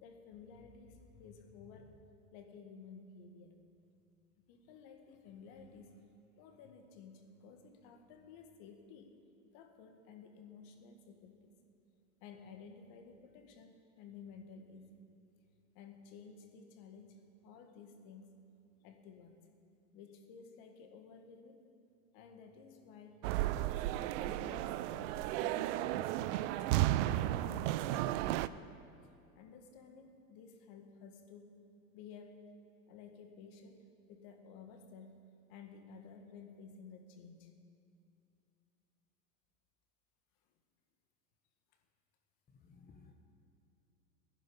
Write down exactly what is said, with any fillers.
that familiarities is over like a human behavior. People like the familiarities more than the change because it often be a safety, comfort, and the emotional securities, and identify the protection and the mental ease, and change the challenge all these things at the once, which feels like a overwhelming, and that is why understanding this help us to be a, like a patient with the, ourselves and the other when facing a change.